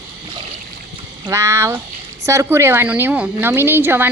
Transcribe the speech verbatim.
વાવ સરખું રહેવાનું નહીં, હું નમી નહીં જવાનું.